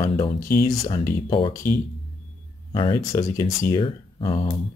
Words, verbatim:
and down keys and the power key. All right, so as you can see here, um,